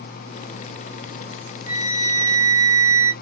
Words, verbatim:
(no speech)